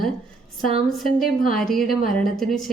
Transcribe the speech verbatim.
സാംസന്റെ ഭാര്യയുടെ മരണത്തിനു